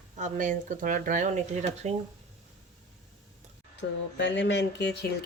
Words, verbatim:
अब मैं इनको थोड़ा ड्राई होने के लिए रख रही हूँ। तो पहले मैं इनके छिलके